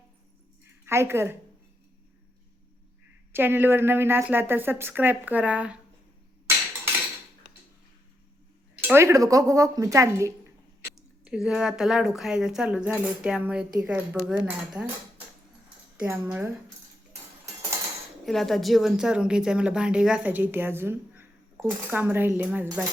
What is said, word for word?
हाय कर. चॅनलवर नवीन असला तर सबस्क्राईब करा. हो इकडे बघ कोक कोक मी चालली. तिचं आता लाडू खायचं चालू झालं त्यामुळे ती काय बघ ना आता. त्यामुळं तिला आता जेवण चारून घ्यायचं आहे. मला भांडे घासायचे इथे अजून खूप काम राहिले माझं बाकी.